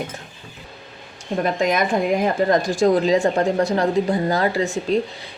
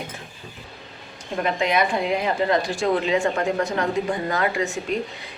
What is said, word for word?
हे बघा तयार झालेली आहे आपल्या रात्रीच्या उरलेल्या चपातींपासून अगदी भन्नाट रेसिपी.